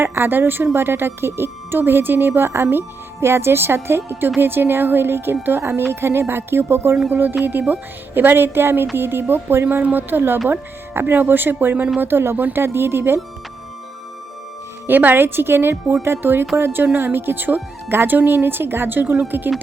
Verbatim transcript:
আর আদা রসুন বাটাটাকে একটু ভেজে নেব আমি পেঁয়াজের সাথে। একটু ভেজে নেওয়া হলেই কিন্তু আমি এখানে বাকি উপকরণগুলো দিয়ে দিব। এবার এতে আমি দিয়ে দিব পরিমাণ মতো লবণ। আপনারা অবশ্যই পরিমাণ মতো লবণটা দিয়ে দিবেন। এবারে চিকেনের পুরটা তৈরি করার জন্য আমি কিছু গাজর নিয়ে নিয়েছি। গাজরগুলোকে কিন্তু